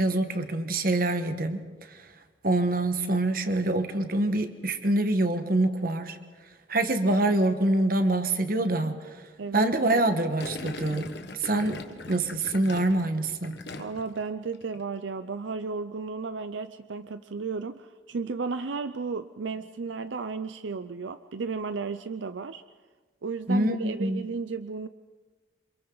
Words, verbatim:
Biraz oturdum, bir şeyler yedim. Ondan sonra şöyle oturdum, bir üstümde bir yorgunluk var. Herkes bahar yorgunluğundan bahsediyor da Evet. bende bayağıdır başladı. Sen nasılsın? Var mı aynısı? Valla bende de var ya, bahar yorgunluğuna ben gerçekten katılıyorum. Çünkü bana her bu mevsimlerde aynı şey oluyor. Bir de benim alerjim de var. O yüzden böyle eve Hmm. gelince burnum